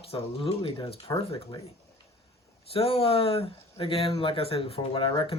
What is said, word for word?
absolutely does perfectly. So, uh, again, like I said before, what I recommend